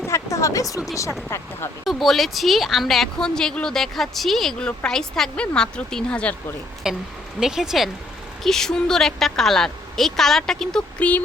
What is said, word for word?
থাকতে হবে, শ্রুতির সাথে থাকতে হবে। তো বলেছি আমরা এখন যেগুলো দেখাচ্ছি এগুলো প্রাইস থাকবে মাত্র তিন হাজার করে। দেখেছেন কি সুন্দর একটা কালার, এই কালারটা কিন্তু ক্রিম